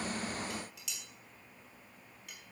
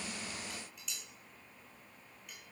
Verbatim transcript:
(no speech)